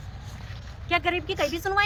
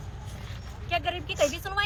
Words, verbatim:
क्या गरीब की कैदी सुनवाई।